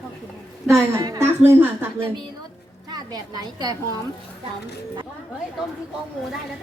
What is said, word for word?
ได้ค่ะตักเลยค่ะตักเลยมีรสชาติแบบไหนแต่หอมหอมเฮ้ยต้มที่โครงหมูได้แล้ว